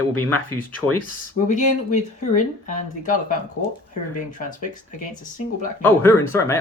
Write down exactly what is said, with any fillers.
It will be Matthew's choice. We'll begin with Hurin and the Guard of Fountain Court, Hurin being transfixed, against a single black... Oh, Hurin, sorry mate.